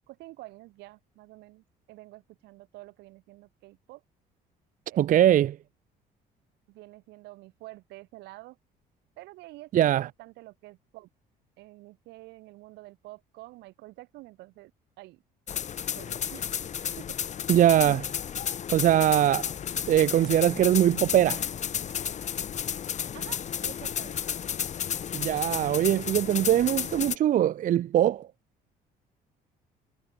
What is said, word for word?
con cinco años ya, más o menos, eh, vengo escuchando todo lo que viene siendo K-pop. Ok, Eh, viene siendo mi fuerte ese lado, pero de ahí escucho ya. bastante lo que es pop. Eh, inicié en el mundo del pop con Michael Jackson, entonces ahí seguí. Ya, o sea, eh, consideras que eres muy popera. Ajá, exactamente. Ya, oye, fíjate, a mí también me gusta mucho el pop.